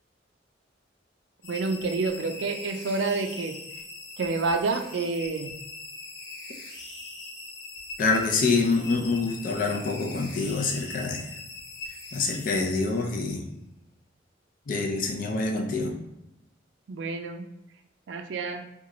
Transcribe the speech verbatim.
Bueno, mi querido, creo que es hora de que, que me vaya. Eh, Claro que sí, un, un gusto hablar un poco contigo acerca de, acerca de Dios y del Señor vaya contigo. bueno, gracias.